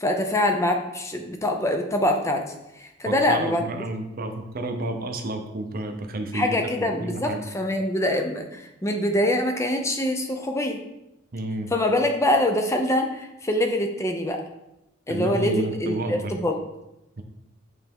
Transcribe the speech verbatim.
فاتفاعل معاه بش- بطبق- بالطبقه بتاعتي. فده لا ما بعت- بفكرك بفكرك بقى بأصلك حاجه وبخلفيتك كده وكل بالظبط. حاجة. فمن البدايه من البدايه ما كانتش صحوبيه. مم. فما بالك بقى لو دخلنا في الليفل التاني بقى، اللي هو الليفل ليفل الارتباط بقى. الارتباط.